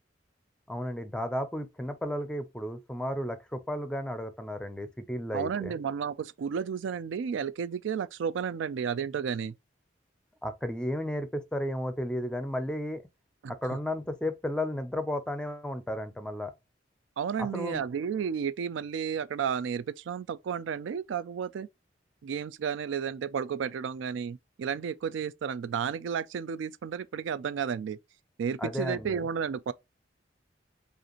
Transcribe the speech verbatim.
అవునండి. దాదాపు చిన్న పిల్లలకే ఇప్పుడు సుమారు లక్ష రూపాయలు గాని అడుగుతున్నారండి సిటీల్లో అయితే. అవునండి. మొన్న ఒక స్కూల్‌లో చూసానండి. ఎల్‌కేజీకే లక్ష రూపాయలంటండి. అదేంటో గాని. అక్కడ ఏమి నేర్పిస్తారో ఏమో తెలీదు గానీ, మళ్ళీ అక్కడున్నంత సేపు పిల్లలు నిద్రపోతానే ఉంటారంట మళ్ళా. అవునండి. అసలు అది ఏటి మళ్ళీ అక్కడ నేర్పించడం తక్కువంట అండి. కాకపోతే గేమ్స్ గాని, లేదంటే పడుకోబెట్టడం గాని, ఇలాంటివి ఎక్కువ చేయిస్తారంట. దానికి లక్ష ఎందుకు తీసుకుంటారో ఇప్పటికి అర్థం కాదండి. అదే నేర్పించేదైతే అండి. ఏముండదండి. కొ